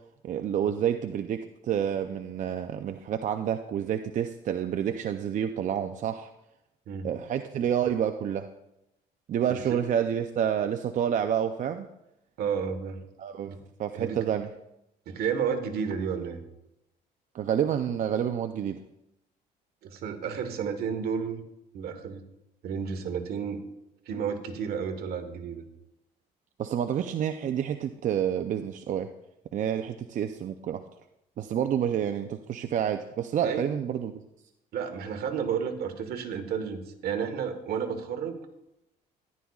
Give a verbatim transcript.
اللي هو ازاي تبريدكت من من حاجات عندك، وازاي تتست البريدكشنز دي وتطلعهم صح. مم. حته الاي اي بقى كلها دي بقى الشغل الفكرة فيها دي لسه لسه طالع بقى وفاهم. اه ففي هي حته بت- تانية. بتلاقيها مواد جديدة دي ولا ايه؟ غالبا غالبا مواد جديده. اصل اخر سنتين دول، الاخر رينج سنتين، في مواد كتيرة قوي طلعت جديدة. بس ما اعتقدش ان هي ح- دي حته بيزنس قوي، يعني هي حته سي اس ممكن اكتر. بس برضو مش يعني انت تخش فيها عادي، بس لا تقريبا ايوه. برضو business. لا، ما احنا خدنا، بقول لك artificial intelligence، يعني احنا وانا بتخرج